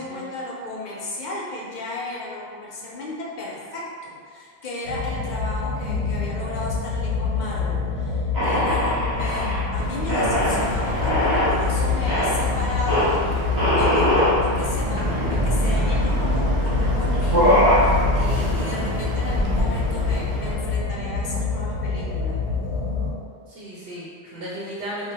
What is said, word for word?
cuenta lo comercial, que ya era lo comercialmente perfecto, que era el trabajo que, que había logrado Stanley con Marvel. Eh, a mí me decepcionó, por eso me he separado de que se me que se dañe como conmigo, y, y de repente en algún momento me, me enfrentaré a esas nuevas películas. Sí, sí, definitivamente.